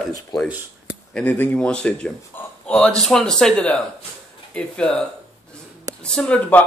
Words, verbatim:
His place. Anything you want to say, Jim? Well, I just wanted to say that uh, if uh, similar to Bob.